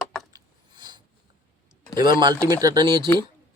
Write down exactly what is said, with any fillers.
এবার মাল্টিমিটারটা নিয়েছি,